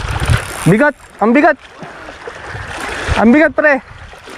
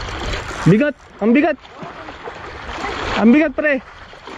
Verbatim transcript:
Bigat, ang bigat. Ang bigat pre.